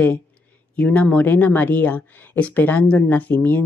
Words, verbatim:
y una morena María esperando el nacimiento